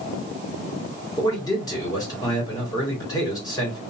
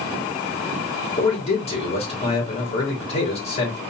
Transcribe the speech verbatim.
What he did do was to buy up enough early potatoes to send